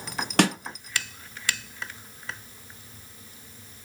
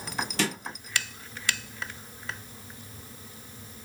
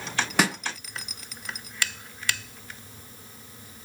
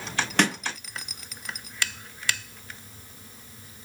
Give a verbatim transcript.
(no speech)